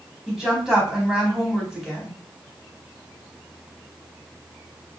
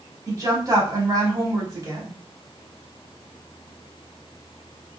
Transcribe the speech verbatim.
He jumped up and ran homewards again.